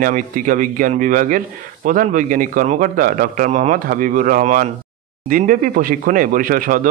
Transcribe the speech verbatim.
মৃত্তিকা বিজ্ঞান বিভাগের প্রধান বৈজ্ঞানিক কর্মকর্তা ডক্টর মোহাম্মদ হাবিবুর রহমান। দিনব্যাপী প্রশিক্ষণে বরিশাল সদর